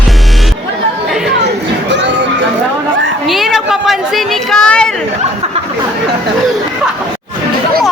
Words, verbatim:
Hindi nagpapansin ni Kyle.